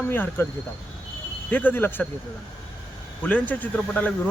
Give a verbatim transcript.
आम्ही हरकत घेत आहोत हे कधी लक्षात घेतलं जाणार. फुलेंच्या चित्रपटाला विरोध